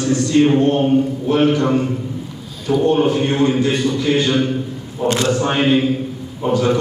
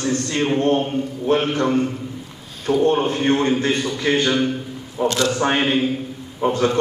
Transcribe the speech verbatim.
Sincere warm welcome to all of you in this occasion of the signing of the